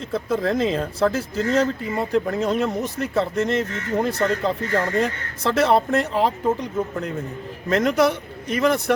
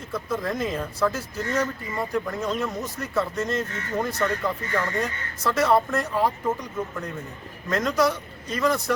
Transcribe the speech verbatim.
ਇਕੱਤਰ ਰਹਿੰਦੇ ਆ। ਸਾਡੀ ਜਿੰਨੀਆਂ ਵੀ ਟੀਮਾਂ ਉੱਥੇ ਬਣੀਆਂ ਹੋਈਆਂ ਮੋਸਟਲੀ ਕਰਦੇ ਨੇ ਵੀਰ ਜੀ ਹੁਣੇ ਸਾਰੇ ਕਾਫੀ ਜਾਣਦੇ ਆ। ਸਾਡੇ ਆਪਣੇ ਆਪ ਟੋਟਲ ਗਰੁੱਪ ਬਣੇ ਹੋਏ ਨੇ। ਮੈਨੂੰ ਤਾਂ ਈਵਨ